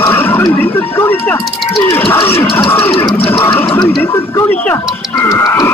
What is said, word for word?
回連続攻撃だ。連続攻撃だ。